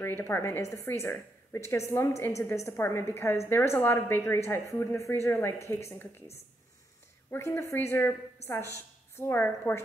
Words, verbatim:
bakery department is the freezer, which gets lumped into this department because there is a lot of bakery type food in the freezer, like cakes and cookies. Working the freezer slash floor portion